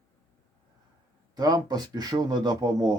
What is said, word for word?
Трамп поспішив на допомогу.